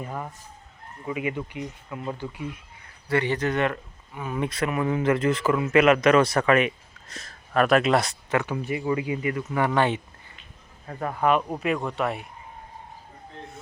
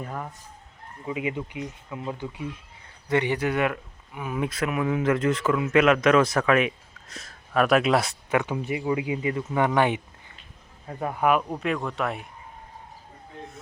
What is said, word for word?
ह्या गुडघेदुखी कंबरदुखी जर हे जर मिक्सरमधून जर ज्यूस करून पेला दररोज सकाळी अर्धा ग्लास तर तुमचे गुडघे ते दुखणार नाहीत. याचा हा उपयोग होतो आहे.